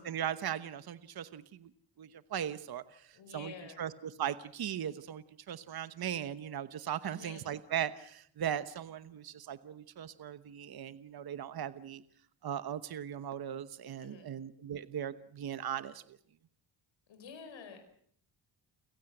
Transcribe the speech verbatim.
and you're out of town, you know, someone you can trust with the key with your place, or someone yeah. you can trust with like your kids, or someone you can trust around your man, you know, just all kind of things like that, that someone who's just like really trustworthy and, you know, they don't have any uh, ulterior motives, and, mm-hmm. and they're, they're being honest with you. Yeah.